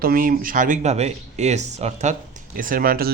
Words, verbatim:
তুমি সার্বিকভাবে এস অর্থাৎ এস এর মানটা